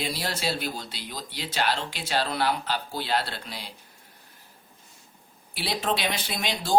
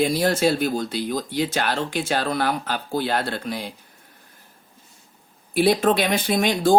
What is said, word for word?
Annual cell भी बोलते हैं। ये चारों के चारों नाम आपको याद रखने हैं। इलेक्ट्रोकेमिस्ट्री में दो